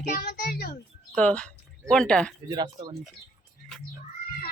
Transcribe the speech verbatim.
তো কোনটা